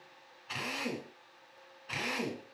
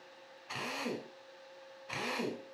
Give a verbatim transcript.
(no speech)